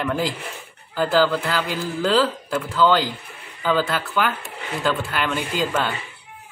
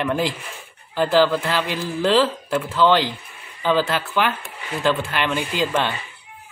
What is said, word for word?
mà đi ở tờ vật tha bên lứa tờ vật thôi ở vật tha khóa nhưng tờ vật hai mà đi tiết bà